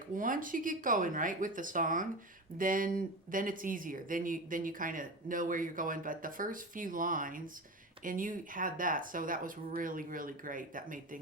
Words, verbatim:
once you get going, right, with the song, then then it's easier. Then you then you kind of know where you're going. But the first few lines, and you had that, so that was really, really great. That made things